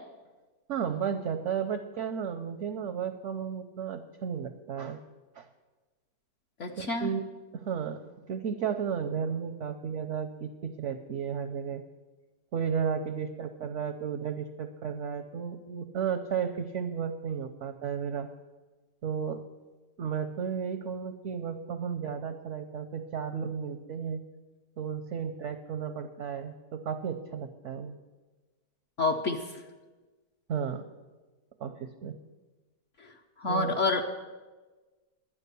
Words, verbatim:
हाँ बच जाता है, बट क्या ना, मुझे ना वर्क फ्रॉम होम उतना अच्छा नहीं लगता है। अच्छा। क्योंकि हाँ, क्योंकि क्या होता है ना, घर में काफी ज्यादा किच किच रहती है हर जगह। कोई इधर आके डिस्टर्ब कर रहा है, कोई उधर डिस्टर्ब कर रहा है, तो उतना अच्छा एफिशिएंट वर्क नहीं हो पाता है मेरा। तो मैं तो यही कहूँगा कि वर्क फ्रॉम होम ज्यादा अच्छा लगता है, उसमें चार लोग मिलते हैं तो उनसे इंटरेक्ट होना पड़ता है, तो काफी अच्छा लगता है वो। ऑफिस। हाँ, ऑफिस में। और तो और